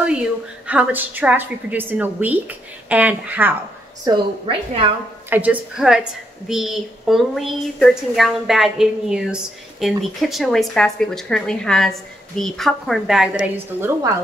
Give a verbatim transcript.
show you how much trash we produce in a week and how. So right now, I just put the only thirteen gallon bag in use in the kitchen waste basket, which currently has the popcorn bag that I used a little while